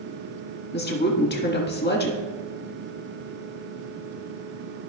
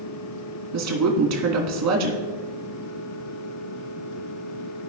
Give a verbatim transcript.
Mister Wooten turned up his ledger.